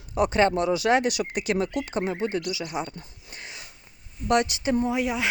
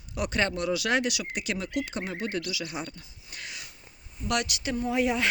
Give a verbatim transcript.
окремо рожеві, щоб такими кубками буде дуже гарно. Бачите, моя